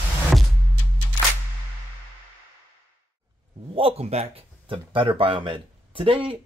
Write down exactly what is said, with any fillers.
Welcome back to Better Biomed. Today